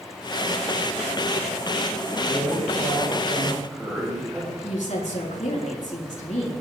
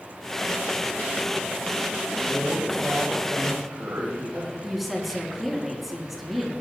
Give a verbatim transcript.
You said so clearly, it seems to me.